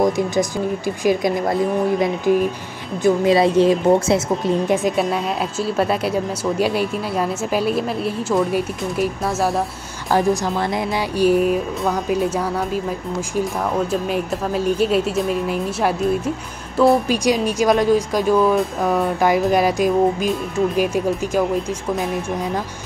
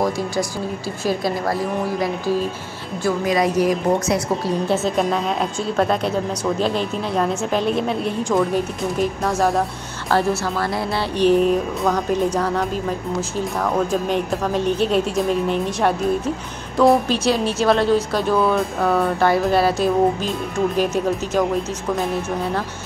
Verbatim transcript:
बहुत interesting tip share करने वाली हूँ। वैनिटी जो मेरा ये बॉक्स है इसको क्लीन कैसे करना है। एक्चुअली पता क्या, जब मैं सऊदीया गई थी ना, जाने से पहले ये मैं यहीं छोड़ गई थी, क्योंकि इतना ज़्यादा जो सामान है ना ये वहाँ पे ले जाना भी मुश्किल था। और जब मैं एक दफ़ा मैं लेके गई थी, जब मेरी नई नई शादी हुई थी, तो पीछे नीचे वाला जो इसका जो टायर वगैरह थे वो भी टूट गए थे। गलती क्या हो गई थी, इसको मैंने जो है ना